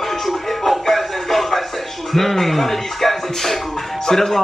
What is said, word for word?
Hmm. Sudah